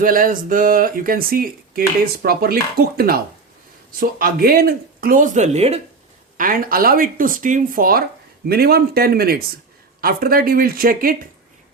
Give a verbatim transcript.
well as the, you can see it is properly cooked now. So again close the lid and allow it to steam for minimum ten minutes. After that you will check it.